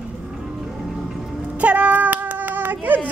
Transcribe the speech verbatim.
Ta-da! Good job.